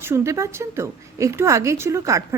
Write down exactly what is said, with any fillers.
শুনতে পাচ্ছেন তো? একটু আগেই ছিল কাঠফাটা